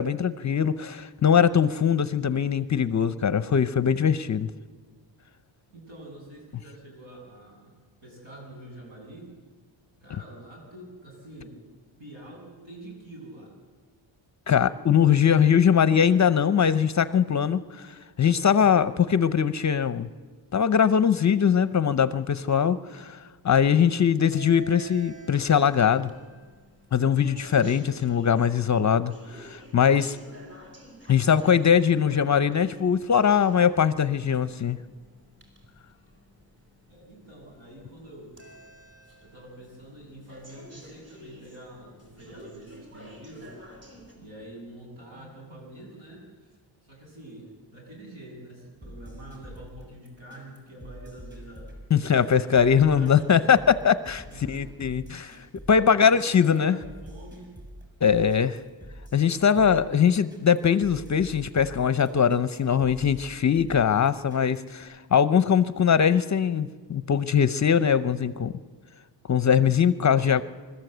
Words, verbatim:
bem tranquilo. Não era tão fundo assim também, nem perigoso, cara. Foi, foi bem divertido. Então, eu não sei se tu já chegou a, a pescar no Rio Jambari. Cara, lá tu, assim, piau tem de quilo lá. Cara, no Rio Rio de Maria ainda não, mas a gente tá com um plano. A gente tava, porque meu primo tinha, um- tava gravando uns vídeos, né, pra mandar pra um pessoal. Aí a gente decidiu ir pra esse, pra esse alagado, fazer um vídeo diferente, assim, num lugar mais isolado. Mas a gente tava com a ideia de ir no Jamari, né, tipo, explorar a maior parte da região, assim. É, então, aí quando eu, eu tava pensando em fazer, eu pensei também em pegar um feriado desses quinze dias e aí montar acampamento, né? Só que assim, daquele jeito, né? Se programar, levar um pouquinho de carne, porque a maioria das vezes a, A pescaria a não dá. pescaria não dá. Sim, sim. Pra ir pra garantido, né? Com fome. É. A gente tava. A gente depende dos peixes, a gente pesca uma jatuarana assim, normalmente a gente fica, assa, mas alguns, como tucunaré, a gente tem um pouco de receio, né? Alguns vêm com, com os vermezinhos, por causa de,